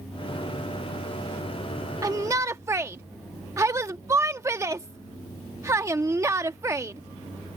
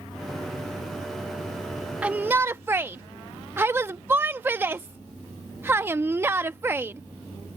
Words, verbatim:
I'm not afraid. I was born for this. I am not afraid.